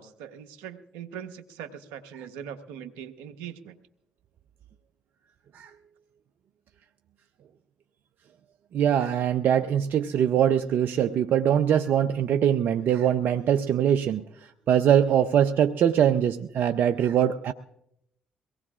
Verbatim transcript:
the instri- intrinsic satisfaction is enough to maintain engagement. Yeah, and that instincts reward is crucial. People don't just want entertainment, they want mental stimulation. Puzzle offers structural challenges uh, that reward